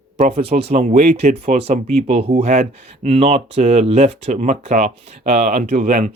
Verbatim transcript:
Prophet ﷺ waited for some people who had not uh, left Makkah uh, until then.